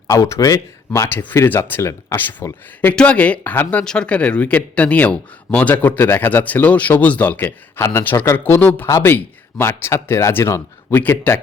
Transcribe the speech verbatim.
Out হয়ে মাঠে ফিরে যাচ্ছিলেন আশরাফুল। একটু আগে হান্নান সরকারের উইকেটটা নিয়েও মজা করতে দেখা যাচ্ছিল সবুজ দলকে। হান্নান সরকার কোনোভাবেই মাঠ ছাড়তে রাজি নন, উইকেটটা